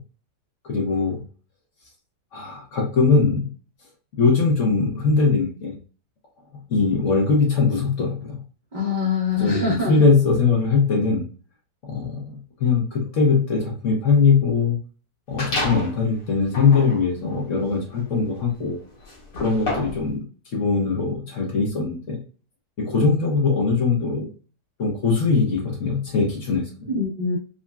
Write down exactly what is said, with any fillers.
그리고 아 가끔은 요즘 좀 흔들리는 게 이 월급이 참 무섭더라고요. 아. 좀 프리랜서 생활을 할 때는 어 그냥 그때그때 작품이 팔리고 어 작품이 안 팔릴 때는 생계를 위해서 여러 가지 활동도 하고 그런 것들이 좀 기본으로 잘 돼 있었는데 이 고정적으로 어느 정도 좀 고수익이거든요, 제 기준에서는. 음.